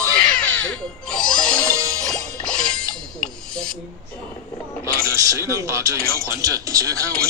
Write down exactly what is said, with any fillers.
妈的，谁能把这圆环阵解开我